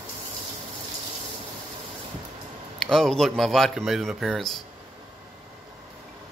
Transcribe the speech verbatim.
Oh, look, my vodka made an appearance.